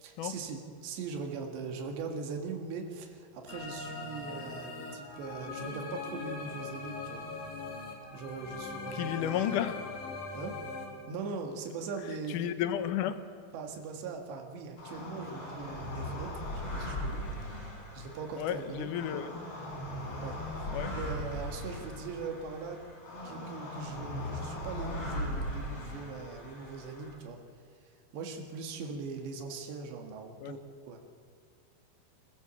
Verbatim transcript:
Non? Si, si, si, je regarde, je regarde les animes, mais après je suis euh, type, euh, je regarde pas trop les nouveaux animes, genre. Je, je suis... Qui lit le manga? Hein? Non, non, c'est pas ça, mais... Tu lis des mangas? Enfin, c'est pas ça, enfin oui, actuellement je lis des fenêtres, je l'ai pas encore fait. Ouais, j'ai vu le... Ouais. Ouais. Mais euh, en soi, je veux dire euh, par là que, que, que je ne suis pas les nouveaux, les, nouveaux, euh, les nouveaux animes, tu vois. Moi, je suis plus sur les, les anciens, genre Naruto. Ouais. Ouais.